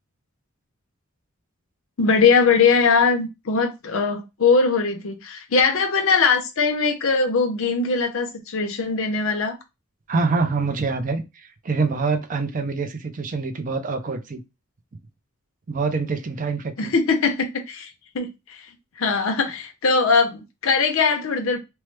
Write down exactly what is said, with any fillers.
बढ़िया बढ़िया यार। बहुत बोर हो रही थी। याद है अपन ने लास्ट टाइम एक अ, वो गेम खेला था, सिचुएशन देने वाला। हाँ हाँ हाँ, मुझे याद है। लेकिन बहुत अनफेमिलियर सी सिचुएशन रही थी, बहुत awkward सी। बहुत इंटरेस्टिंग था इनफैक्ट वो। हाँ। तो अब करे क्या यार, थोड़ी देर